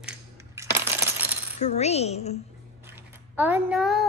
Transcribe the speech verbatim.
Green. Oh no.